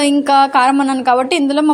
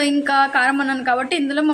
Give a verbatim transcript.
ఇంకా కారం అన్నాను కాబట్టి ఇందులో